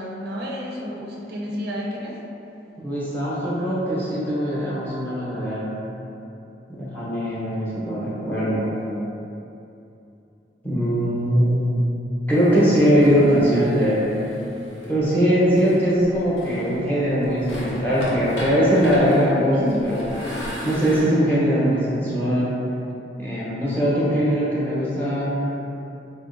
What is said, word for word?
alguna vez o si tienes idea de quién es? Luis Ángelo, que sí tengo idea más o menos de él. Déjame ver si lo recuerdo. Mm, creo que sí he oído canciones de él. Pero sí, sí el jazz es como que un género muy instrumental que, que a veces me alarga cosas, pero no sé si es un género muy sensual. Eh, no sé, otro género que me gusta